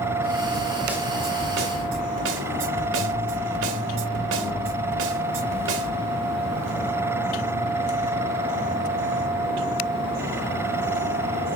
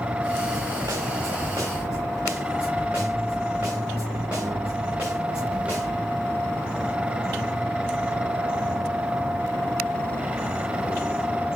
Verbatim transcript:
(no speech)